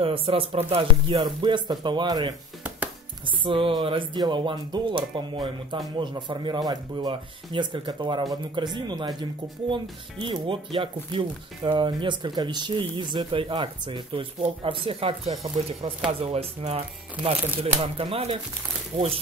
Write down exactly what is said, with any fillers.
с распродажи Gearbest товары с раздела один доллар, по-моему. Там можно формировать было несколько товаров в одну корзину на один купон. И вот я купил э, несколько вещей из этой акции. То есть о, о всех акциях об этих рассказывалось на нашем телеграм-канале. Очень